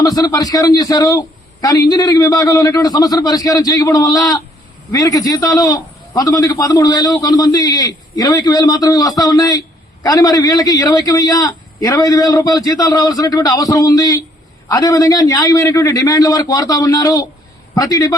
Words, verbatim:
సమస్యను పరిష్కారం చేశారు. కానీ ఇంజనీరింగ్ విభాగంలో ఉన్నటువంటి సమస్యను పరిష్కారం చేయకపోవడం వల్ల వీరికి జీతాలు కొంతమందికి పదమూడు వేలు కొంతమంది ఇరవైకి వేలు మాత్రమే వస్తా ఉన్నాయి. కానీ మరి వీళ్ళకి ఇరవైకి వెయ్యి ఇరవై ఐదు వేల రూపాయల జీతాలు రావాల్సినటువంటి అవసరం ఉంది. అదేవిధంగా న్యాయమైనటువంటి డిమాండ్లు వారు కోరుతా ఉన్నారు. ప్రతి